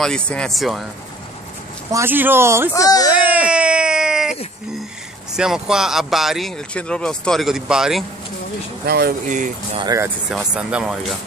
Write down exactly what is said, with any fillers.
La destinazione. Ma Ciro, eh! Siamo qua a Bari, nel centro proprio storico di Bari. No, ragazzi, stiamo a Santa Monica.